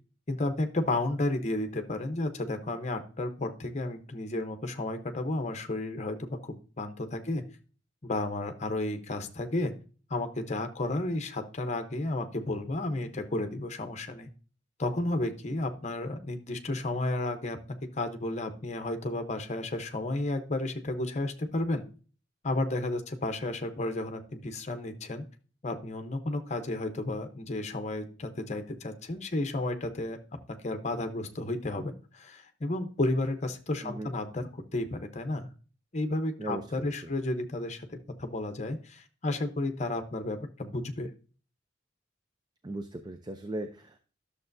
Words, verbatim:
কিন্তু আপনি একটা বাউন্ডারি দিয়ে দিতে পারেন যে, "আচ্ছা দেখো আমি আট টার পর থেকে আমি একটু নিজের মতো সময় কাটাবো। আমার শরীর হয়তোবা খুব ক্লান্ত থাকে বা আমার আরো এই কাজ থাকে। আমাকে যা করার এই সাত টার আগে আমাকে বলবা, আমি এটা করে দিব, সমস্যা নেই।" তখন হবে কি আপনার নির্দিষ্ট সময়ের আগে আপনাকে কাজ বললে আপনি হয়তোবা বাসায় আসার সময়ই একবারে সেটা গুছায় আসতে পারবেন। আবার দেখা যাচ্ছে বাসায় আসার পরে যখন আপনি বিশ্রাম নিচ্ছেন বা আপনি অন্য কোনো কাজে হয়তোবা যে সময়টাতে যাইতে চাচ্ছেন, সেই সময়টাতে আপনাকে আর বাধাগ্রস্ত হইতে হবে না। এবং পরিবারের কাছে তো হু, হু। সন্তান আবদার করতেই পারে, তাই না? এইভাবে একটু অবশ্যই, আবদারের অবশ্যই। সুরে যদি তাদের সাথে কথা বলা যায়, আশা করি তারা আপনার ব্যাপারটা বুঝবে। বুঝতে পেরেছি। আসলে